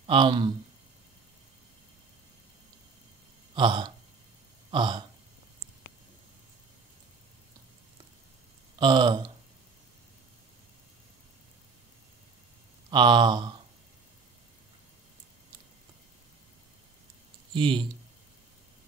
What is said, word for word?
um, uh, uh, uh, ah, e